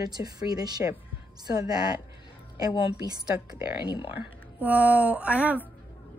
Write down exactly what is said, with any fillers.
to free the ship so that it won't be stuck there anymore. Well, I have